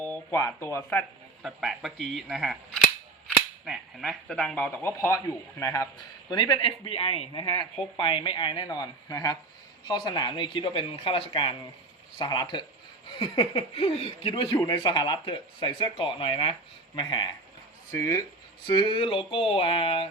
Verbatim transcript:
กว่าตัว แซด แปดแปด เมื่อกี้นะฮะเนี่ยเห็นไหมจะดังเบาแต่ว่าเพาะอยู่นะครับตัวนี้เป็น เอฟ บี ไอ นะฮะพกไปไม่อายแน่นอนนะครับเข้าสนามเลยคิดว่าเป็นข้าราชการสหรัฐเถอะ คิดว่าอยู่ในสหรัฐเถอะใส่เสื้อเกราะหน่อยนะมาหาซื้อซื้อโลโก้อ่า